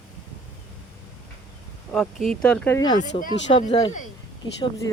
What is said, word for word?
ও কি তরকারি আনছো? কি সব যায় কি সবজি?